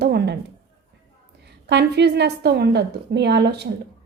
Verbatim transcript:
ఉండండి, కన్ఫ్యూజ్నెస్తో ఉండొద్దు మీ ఆలోచనలు.